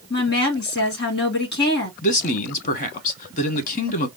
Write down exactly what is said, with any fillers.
My mammy says how nobody can. This means, perhaps, that in the kingdom of